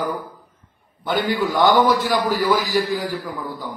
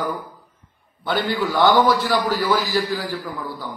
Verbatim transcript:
మరి మీకు లాభం వచ్చినప్పుడు ఎవరికి చెప్పినని చెప్పి అడుగుతాం.